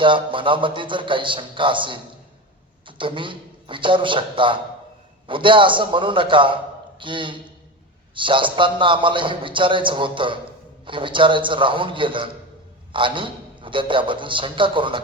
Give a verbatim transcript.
त्या मनामध्ये जर काही शंका असेल तर तुम्ही विचारू शकता. उद्या असं म्हणू नका की शास्त्रांना आम्हाला हे विचारायचं होतं, हे विचारायचं राहून गेलं आणि उद्या त्याबद्दल शंका करू नका.